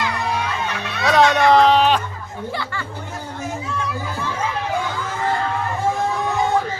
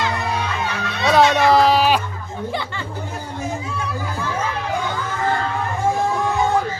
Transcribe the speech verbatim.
Wala na!